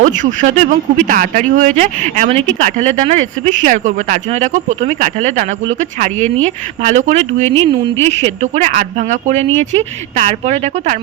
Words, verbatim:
বহুত সুস্বাদু এবং খুবই তাড়াতাড়ি হয়ে যায় এমন একটি কাঁঠালের দানা রেসিপি শেয়ার করব। তার জন্য দেখো প্রথমে কাঁঠালের দানাগুলোকে ছাড়িয়ে নিয়ে ভালো করে ধুয়ে নিয়ে নুন দিয়ে সেদ্ধ করে আধ ভাঙা করে নিয়েছি। তারপরে দেখো তার